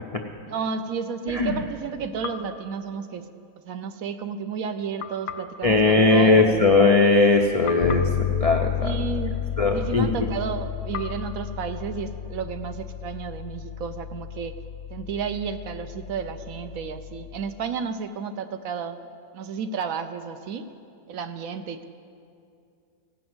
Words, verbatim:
No, sí, eso sí, es que aparte siento que todos los latinos somos que, o sea, no sé, como que muy abiertos, platicamos con Eso, todos. eso, eso, claro, claro. Sí, y Esto, sí me ha y, tocado vivir en otros países y es lo que más extraño de México, o sea, como que sentir ahí el calorcito de la gente y así. En España no sé cómo te ha tocado, no sé si trabajes o así, el ambiente y